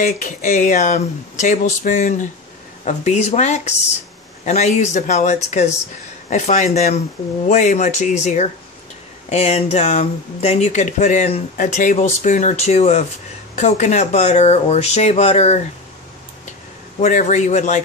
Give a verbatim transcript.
Take a um, tablespoon of beeswax, and I use the pellets because I find them way much easier. And um, then you could put in a tablespoon or two of coconut butter or shea butter, whatever you would like